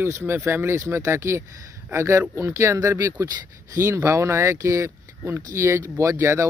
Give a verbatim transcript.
उसमें फैमिली इसमें, ताकि अगर उनके अंदर भी कुछ हीन भावना है कि उनकी एज बहुत ज़्यादा